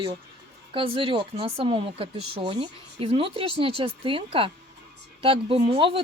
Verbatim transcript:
козирьок на самому капюшоні. І внутрішня частинка, так би мовити,